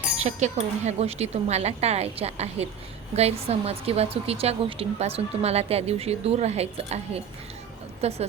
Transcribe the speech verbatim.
शक्य करून ह्या गोष्टी तुम्हाला टाळायच्या आहेत. गैरसमज किंवा चुकीच्या गोष्टींपासून तुम्हाला त्या दिवशी दूर राहायचं आहे. तसंच